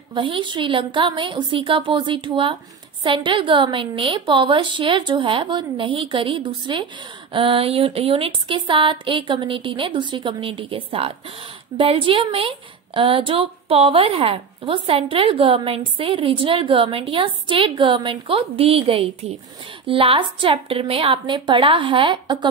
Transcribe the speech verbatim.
वहीं श्रीलंका में उसी का अपोजिट हुआ। सेंट्रल गवर्नमेंट ने पावर शेयर जो है वो नहीं करी दूसरे यूनिट्स के साथ, एक कम्युनिटी ने दूसरी कम्युनिटी के साथ। बेल्जियम में जो पावर है वो सेंट्रल गवर्नमेंट से रीजनल गवर्नमेंट या स्टेट गवर्नमेंट को दी गई थी। लास्ट चैप्टर में आपने पढ़ा है